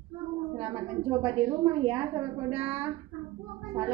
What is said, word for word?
Selamat mencoba di rumah ya, sahabat Koda. Salam